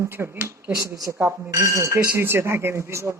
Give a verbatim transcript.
ठेवली. केशरीचे काप मी भिजवून केशरीचे धागे मी भिजवून